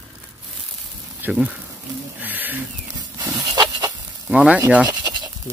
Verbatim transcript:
Trứng ngon đấy nhờ.